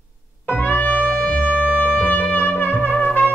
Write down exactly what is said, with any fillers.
(no speech)